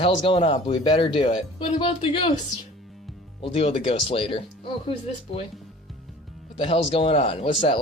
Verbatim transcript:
the hell's going on, but we better do it. What about the ghost? We'll deal with the ghost later. Oh, who's this boy? What the hell's going on? What's that?